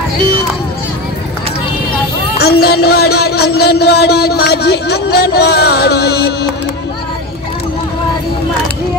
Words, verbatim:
अंगनवाडी अंगनवाडी माझी अंगनवाडी।